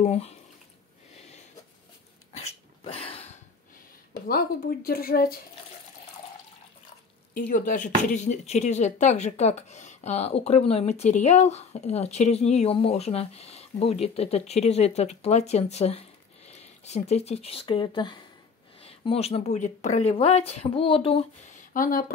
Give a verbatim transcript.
Влагу будет держать. Ее даже через, через так же, как а, укрывной материал, а, через нее можно будет, этот, через это полотенце синтетическое, это можно будет проливать воду. Она